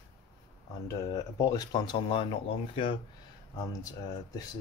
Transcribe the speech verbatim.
and uh, I bought this plant online not long ago, and uh, this is